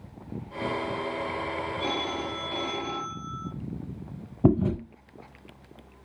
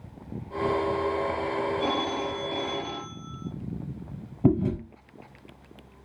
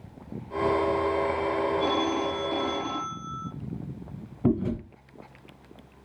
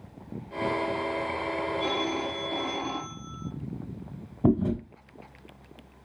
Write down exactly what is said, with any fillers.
(no speech)